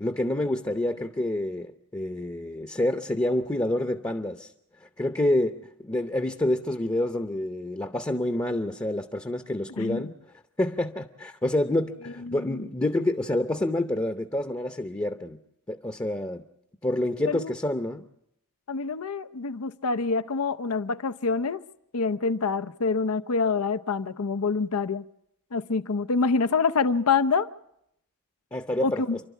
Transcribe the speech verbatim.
Lo que no me gustaría, creo que eh, ser, sería un cuidador de pandas. Creo que de- he visto de estos videos donde la pasan muy mal, o sea, las personas que los Ay, cuidan. O sea, no, bueno, yo creo que, o sea, la pasan mal, pero de todas maneras se divierten. Pe- O sea, por lo inquietos que pues son, ¿no? a mí no me disgustaría como unas vacaciones y a intentar ser una cuidadora de panda como voluntaria. Así como te imaginas abrazar un panda Ah, estaría o que un, perfecto.